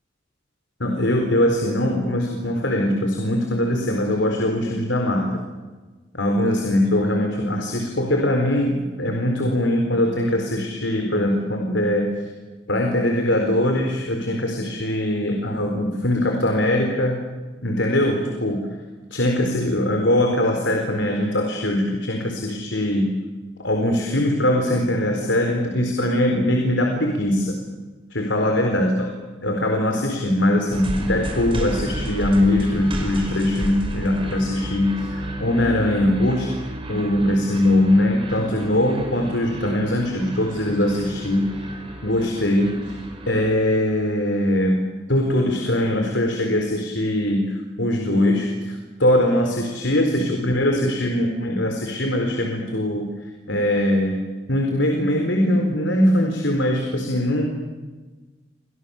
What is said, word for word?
Não, eu, eu assim, não, como eu, como eu falei, né, tipo, eu sou muito fã da D C, mas eu gosto de alguns filmes da Marvel. Alguns assim, né, que eu realmente assisto, porque para mim é muito ruim quando eu tenho que assistir, por exemplo, para entender Vingadores, eu tinha que assistir ah, o filme do Capitão América, entendeu? Tipo, tinha que assistir, igual aquela série também, Agents of Shield, que eu tinha que assistir alguns filmes para você entender a série. Isso para mim é meio que me dá preguiça, te falar a verdade. Então, eu acabo não assistindo, mas assim, Deadpool eu assisti, Amigos, os três filmes que eu já assisti, Homem-Aranha, os, o, esse novo, né? Tanto os novos quanto os, também os antigos, todos eles eu assisti, gostei. É... Doutor Estranho, acho que eu cheguei a assistir os dois. Thor eu não assisti, assisti o primeiro eu assisti, mu- eu assisti, mas eu achei muito, é, muito meio, meio, meio que não é infantil, mas tipo assim, não,